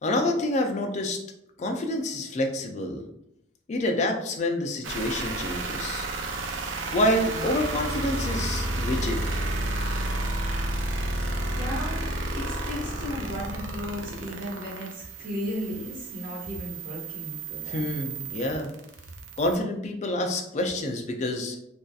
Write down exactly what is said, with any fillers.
Another thing I've noticed, confidence is flexible. It adapts when the situation changes. While overconfidence is rigid. Yeah, it sticks to one approach even when it's clearly is not even working good. Hmm, yeah. Confident people ask questions because